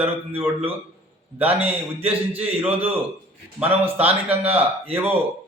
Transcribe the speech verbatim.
జరుగుతుంది ఒడ్లు. దాన్ని ఉద్దేశించి ఈరోజు మనము స్థానికంగా ఏవో